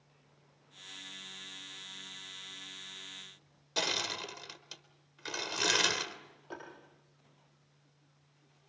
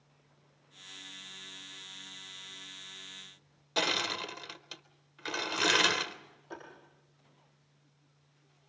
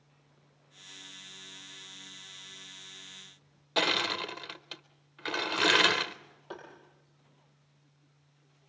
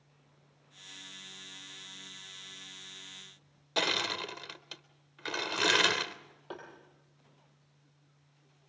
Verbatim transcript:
(no speech)